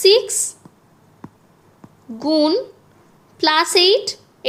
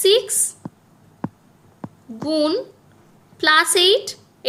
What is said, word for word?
six গুণ plus eight